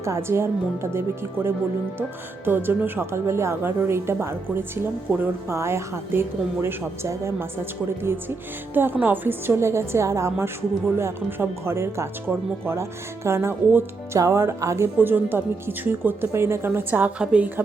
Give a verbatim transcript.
কাজে আর মনটা দেবে কি করে বলুন তো। তো ওর জন্য সকালবেলা আগারোর এইটা বার করেছিলাম, করে ওর পায়ে হাতে কোমরে সব জায়গায় মাসাজ করে দিয়েছি। তো এখন অফিস চলে গেছে আর আমার শুরু হলো এখন সব ঘরের কাজকর্ম করা, কেননা ও যাওয়ার আগে পর্যন্ত আমি কিছুই করতে পারি না, কেননা চা খাবে এই খাবে